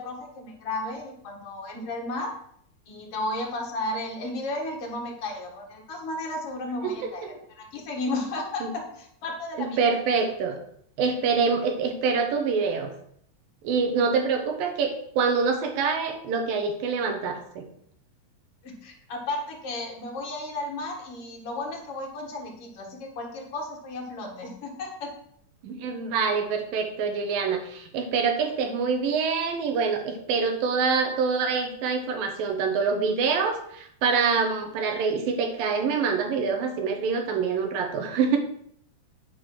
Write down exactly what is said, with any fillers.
profe, que me grabe cuando entre al mar y te voy a pasar el, el video en el que no me caiga, porque de todas maneras seguro me voy a caer, pero aquí seguimos. Parte de la vida. Perfecto. Esperemos, espero tus videos. Y no te preocupes que cuando uno se cae, lo que hay es que levantarse. Aparte que me voy a ir al mar y lo bueno es que voy con chalequito, así que cualquier cosa estoy a flote. Vale, perfecto, Juliana. Espero que estés muy bien y bueno, espero toda, toda esta información, tanto los videos, para, para reír. Si te caes me mandas videos, así me río también un rato.